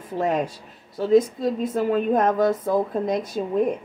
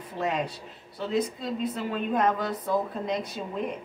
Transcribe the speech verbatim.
flesh. So this could be someone you have a soul connection with.